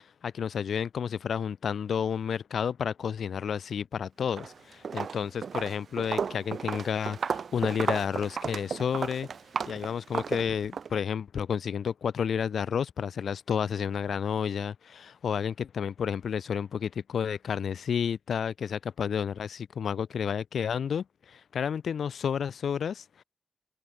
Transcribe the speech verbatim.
a que nos ayuden como si fuera juntando un mercado para cocinarlo así para todos. Entonces, por ejemplo, de que alguien tenga una libra de arroz que le sobre, y ahí vamos como que, por ejemplo, consiguiendo cuatro libras de arroz para hacerlas todas hacia una gran olla, o alguien que también, por ejemplo, le sobre un poquitico de carnecita, que sea capaz de donar así como algo que le vaya quedando. Claramente no sobras, sobras,